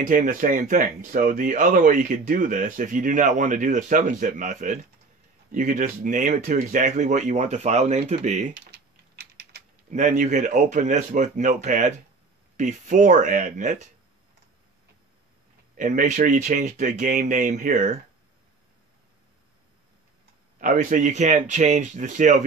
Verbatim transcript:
maintain the same thing. So the other way you could do this, if you do not want to do the seven zip method, you could just name it to exactly what you want the file name to be. And then you could open this with Notepad before adding it. And make sure you change the game name here. Obviously you can't change the C L V